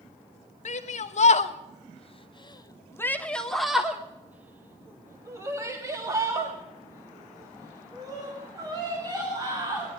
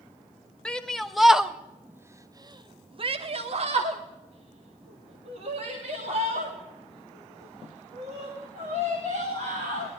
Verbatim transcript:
Leave me alone! Leave me alone! Leave me alone! Leave me alone!